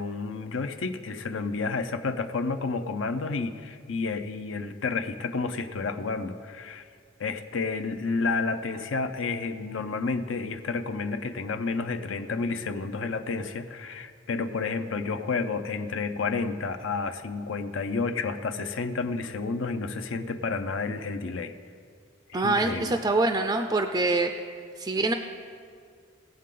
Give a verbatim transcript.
un joystick, él se lo envías a esa plataforma como comandos y, y, y él te registra como si estuvieras jugando. Este, la latencia, eh, normalmente ellos te recomiendan que tengas menos de treinta milisegundos de latencia, pero por ejemplo yo juego entre cuarenta a cincuenta y ocho hasta sesenta milisegundos y no se siente para nada el, el delay. Es Ah, e- increíble. eso está bueno, ¿no? Porque si bien